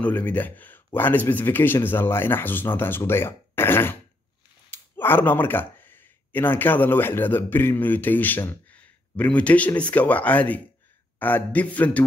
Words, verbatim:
لميده وعن specifications الله إنا حسوسنا تان إسكو ضيع وعربنا مركا إنا كذا لو واحد هذا permutation permutation إسكا عادي a different